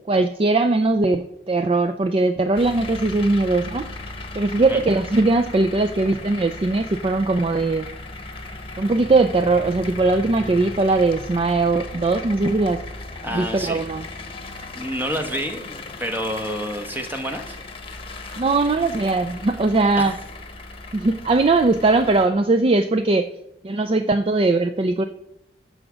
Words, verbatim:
cualquiera menos de terror, porque de terror la neta sí soy miedosa, pero fíjate que las últimas películas que he visto en el cine sí fueron como de un poquito de terror, o sea, tipo la última que vi fue la de Smile dos, no sé si las Ah, viste la sí. uno. No las vi, pero sí están buenas. No, no las veas, o sea, a mí no me gustaron, pero no sé si es porque yo no soy tanto de ver películas